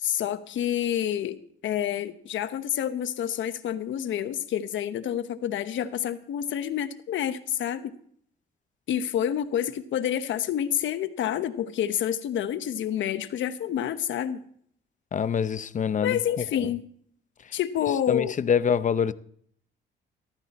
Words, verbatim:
Só que é, já aconteceu algumas situações com amigos meus, que eles ainda estão na faculdade e já passaram por constrangimento com o médico, sabe? E foi uma coisa que poderia facilmente ser evitada, porque eles são estudantes e o médico já é formado, sabe? Ah, mas isso não é nada Mas incomum. enfim, Isso também se tipo, deve ao valor.